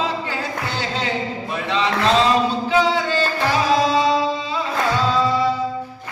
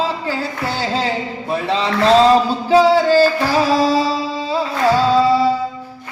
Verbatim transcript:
कहते हैं बड़ा नाम करेगा।